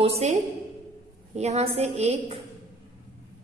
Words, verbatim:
दो से यहां से एक